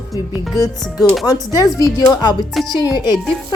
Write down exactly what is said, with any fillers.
we'll be good to go. On today's video, I'll be teaching you a different